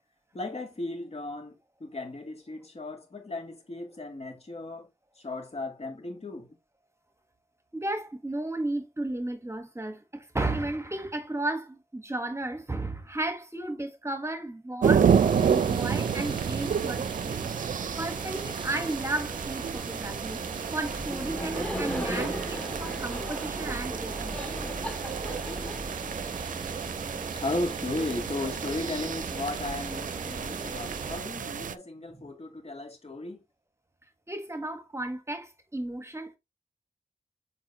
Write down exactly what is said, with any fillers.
Like I feel drawn to candid street shots, but landscapes and nature shots are tempting too. There's no need to limit yourself. Experimenting across genres helps you discover what you enjoy and create your style. Personally, I love street photography for storytelling and landscape for composition and creativity. Okay, so storytelling is what I am most interested about. How do you use a single photo to tell a story? It's about context, emotion,